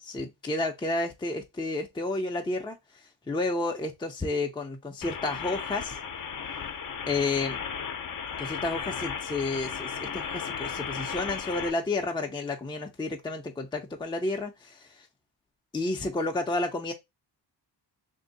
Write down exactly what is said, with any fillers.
se queda, queda este, este, este hoyo en la tierra. Luego esto se, con, con ciertas hojas, eh, con ciertas hojas se, se, se, estas hojas se, se posicionan sobre la tierra para que la comida no esté directamente en contacto con la tierra. Y se coloca toda la comida